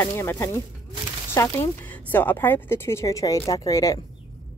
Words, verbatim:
penny. I'm a penny shopping. So I'll probably put the two-tier tray, decorate it,